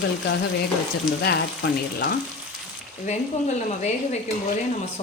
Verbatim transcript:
வெண்பொங்கலுக்காக வேக வச்சுருந்ததை ஆட் பண்ணிடலாம். வெண்பொங்கல் நம்ம வேக வைக்கும் போதே நம்ம